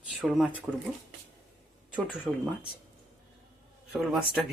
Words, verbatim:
শোল মাছ করব, ছোট শোল মাছ। শোল মাছটা